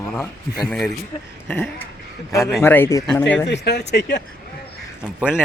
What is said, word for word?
మనం కన్న గారికి మరి అయితే పోలే